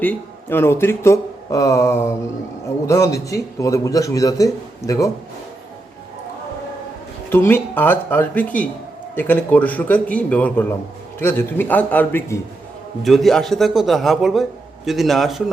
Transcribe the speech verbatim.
মানে অতিরিক্ত উদাহরণ দিচ্ছি তোমাদের বোঝার সুবিধাতে। দেখো, তুমি আজ আসবে কি, এখানে করসুকার কি ব্যবহার করলাম, ঠিক আছে। তুমি আজ আসবে কি, যদি আসে থাকো তা হ্যাঁ বলবে, যদি না আসো